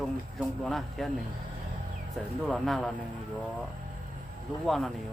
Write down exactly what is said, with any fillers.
种种多那天呢，整多了那了呢有，路网了呢有。